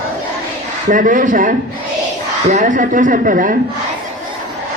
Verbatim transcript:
నా దేశ వారసత్వ సంపద